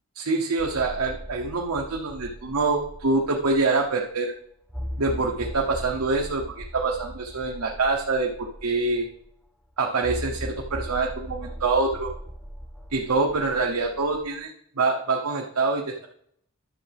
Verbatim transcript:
Sí, sí, o sea, hay, hay unos momentos donde tú no, tú te puedes llegar a perder de por qué está pasando eso, de por qué está pasando eso en la casa, de por qué aparecen ciertos personajes de un momento a otro y todo, pero en realidad todo tiene, va, va conectado y te está